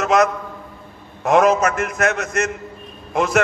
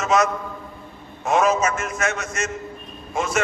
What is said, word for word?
भाऊराव पाटील साहेब असेल, भाऊसाहेब